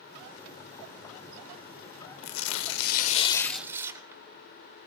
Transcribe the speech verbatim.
(no speech)